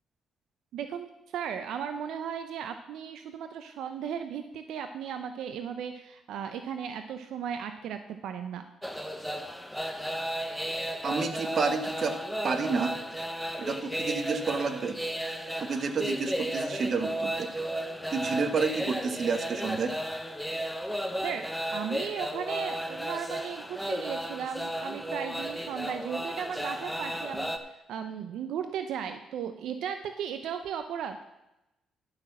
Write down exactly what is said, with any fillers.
দেখুন স্যার, আমার মনে হয় যে আপনি শুধুমাত্র সন্দেহের ভিত্তিতে আপনি আমাকে এভাবে আ এখানে এত সময় আটকে রাখতে পারেন না। আমি কি পারি কি কা পারি না, এটা প্রত্যেকে জিজ্ঞেস করা লাগবে? তোকে যেটা জিজ্ঞেস করতেছি সেটার উত্তর দে। তুই ঝিলের পাড়ে কি করতেছিলি আজকে সন্ধ্যায়? স্যার, আমি ওখানে নরমালি ঘুরতে গিয়েছিলাম। আমি প্রায় দিনই সন্ধ্যায়, যেহেতু এটা আমার বাসার পাশে, আমি আম ঘুরতে যাই। তো এটাতে কি, এটাও কি অপরাধ?